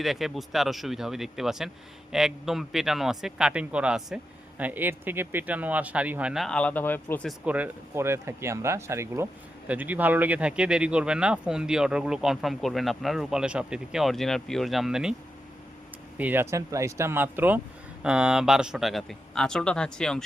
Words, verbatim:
দেখে বুঝতে আরও সুবিধা হবে। দেখতে পাচ্ছেন একদম পেটানো আছে, কাটিং করা আছে। এর থেকে পেটানো আর শাড়ি হয় না, আলাদাভাবে প্রসেস করে করে থাকি আমরা শাড়িগুলো। তো যদি ভালো লেগে থাকে দেরি করবেন না, ফোন দিয়ে অর্ডারগুলো কনফার্ম করবেন। আপনারা রূপালী শপটি থেকে অরিজিনাল পিওর জামদানি পেয়ে যাচ্ছেন। প্রাইসটা মাত্র বারোশো টাকাতে। আঁচলটা থাকছে